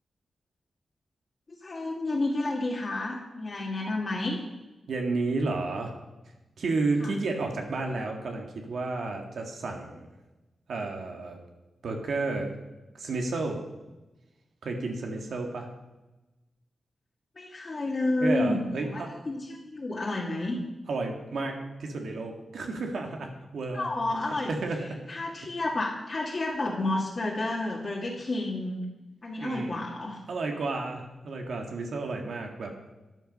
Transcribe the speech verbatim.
พี่เชนเย็นนี้กินอะไรดีคะมีอะไรแนะนำไหมเย็นนี้เหรอคือขี้เกีค่ะยจออกจากบ้านแล้วกำลังคิดว่าจะสั่งเอ่อเบอร์เกอร์สมิ t เ l ลเคยกินสมิ t เ l ลปะไม่เคยเลเออยเหรอเฮ้แต่ว่าได้ยอ่ะยินชื่ออยู่อร่อยไหมอร่อยมากที่สุดในโลกเวอร์หรออร่อยถ้าเทียบอะถ้าเทียบแบบมอสเบอร์เกอร์เบอร์เกอร์คิงอันนี้อร่อยอืมกว่าเหรออร่อยกว่าอร่อยกว่าสมิ t เ l ลอร่อยมากแบบ